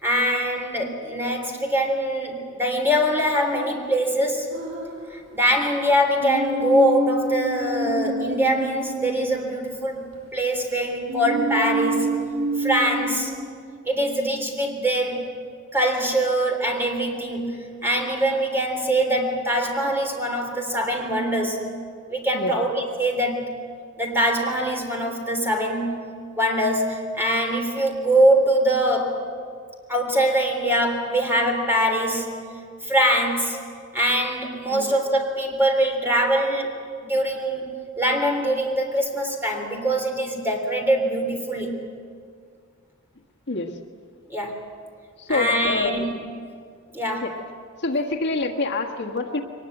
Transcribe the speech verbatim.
And next we can, the India only have many places than India. We can go out of the India means there is a beautiful place where called Paris, France. It is rich with their culture and everything. And even we can say that Taj Mahal is one of the seven wonders. We can Yes. proudly say that the Taj Mahal is one of the seven wonders. And if you go to the outside the India, we have a Paris, France, and most of the people will travel during London during the Christmas time because it is decorated beautifully. Yes. Yeah. So, uh, And yeah. yeah. So basically, let me ask you, what will